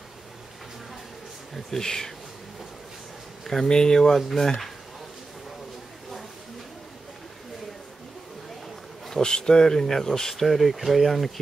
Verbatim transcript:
Jakieś kamienie ładne. To cztery, nie to cztery krajanki.